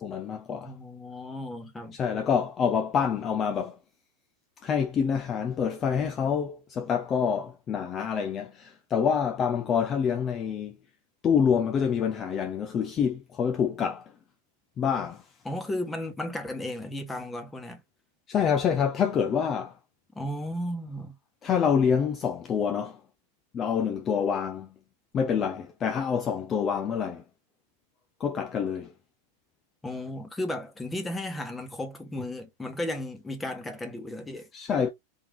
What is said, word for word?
ตรงนั้นมากกว่าอ๋อครับใช่แล้วก็เอามาปั้นเอามาแบบให้กินอาหารเปิดไฟให้เขาสกแป๊บก็หนาอะไรเงี้ยแต่ว่าปลามังกรถ้าเลี้ยงในตู้รวมมันก็จะมีปัญหาอย่างหนึ่งก็คือขี้เขาจะถูกกัดบ้างอ๋อคือมันมันกัดกันเองเหรอพี่ปลามังกรพวกเนี้ยใช่ครับใช่ครับถ้าเกิดว่าอ๋อถ้าเราเลี้ยงสองตัวเนาะเราเอาหนึ่งตัววางไม่เป็นไรแต่ถ้าเอาสองตัววางเมื่อไหร่ก็กัดกันเลยอ๋อคือแบบถึงที่จะให้อาหารมันครบทุกมื้อมันก็ยังมีการกัดกันอยู่ใช่ไหมพี่ใช่